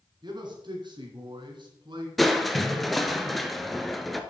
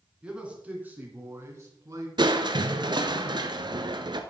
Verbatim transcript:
Give us Dixie, boys, play Dixie.